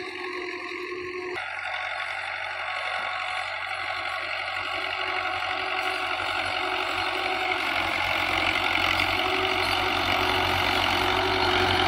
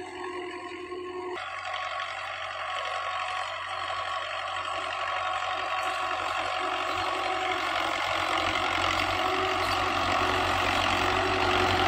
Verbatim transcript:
(no speech)